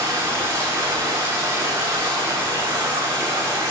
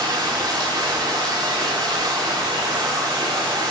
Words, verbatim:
(no speech)